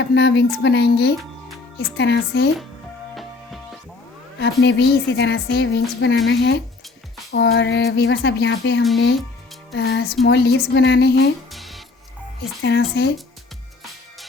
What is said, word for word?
अपना विंग्स बनाएंगे इस तरह से। आपने भी इसी तरह से विंग्स बनाना है। और व्यूअर्स अब यहाँ पे हमने स्मॉल लीव्स बनाने हैं इस तरह से।